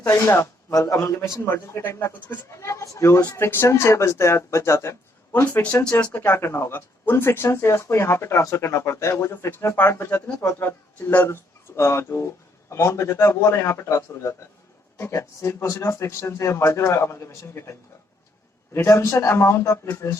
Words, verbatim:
Time ना amalgamation merger के time ना कुछ कुछ जो फ्रिक्शन चेयर बचते हैं बच जाते हैं, उन फ्रिक्शन चेयर्स का क्या करना होगा, उन फ्रिक्शन चेयर्स को यहाँ पे ट्रांसफर करना पड़ता है। वो जो फ्रिक्शनल पार्ट बच जाते हैं ना, थोड़ा थोड़ा चिल्लर जो अमाउंट बच जाता है वो वाला यहाँ पे ट्रांसफर हो जाता है। ठीक है, same procedure friction chair merger और अमलगमेशन के टाइम का। Redemption amount of preference